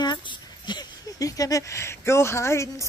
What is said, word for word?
You're gonna go hide and